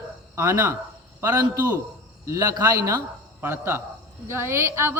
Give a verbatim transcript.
आना, परंतु लखाई न पड़ता। गए अब